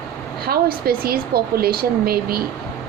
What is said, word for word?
How a species population may be